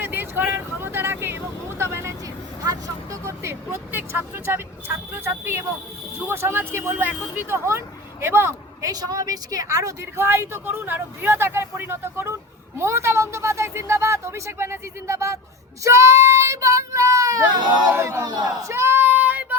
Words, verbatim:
দেশ গড়ার ক্ষমতা রাখে এবং মমতা ব্যানার্জির হাত শক্ত করতে প্রত্যেক ছাত্রছাত্রী ছাত্রছাত্রী এবং যুব সমাজকে বলবো একত্রিত হন এবং এই সমাবেশকে আরো দীর্ঘায়িত করুন, আরো বৃহৎ আকারে পরিণত করুন। মমতা বন্দ্যোপাধ্যায় জিন্দাবাদ, অভিষেক ব্যানার্জি জিন্দাবাদ। জয় বাংলা, জয় বাংলা।